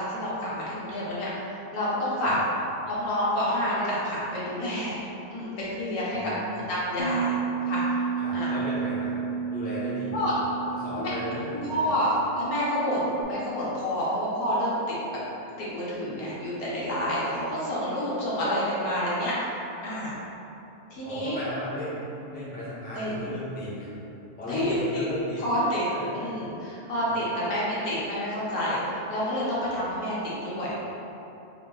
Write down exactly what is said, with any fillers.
ที่เรากลับมาที่กรุงเทพแล้วเนี่ย เราก็ต้องฝากน้อง ๆ ป. ห้า นี่แหละค่ะ ไปดูแล อืม เป็นพี่เลี้ยงให้กับคุณตาคุณยายค่ะ ครับ อา แล้วเป็นยังไงบ้างครับ ดูแลได้ดีไหม? ก็ สอนแม่ อะไรได้ดีไหม? พ่อ แล้วแม่ก็บ่น แม่ก็บ่นพ่อ เพราะว่าพ่อเริ่มติดแบบติดมือถือไง อยู่แต่ใน LINE เขาก็ส่งรูป ส่งอะไรกันมา อะไรเงี้ย อา ทีอ๋อ นี้ ก็แปลว่าเล่น เล่นไปสักพักหนึ่งก็เริ่มติด พอเริ่มติดก็เริ่มติด พ่อติด เออ อืม พ่อติด แต่แม่ไม่ติด แม่ไม่เข้าใจ เราก็เลยต้องไปทำให้แม่ติดด้วย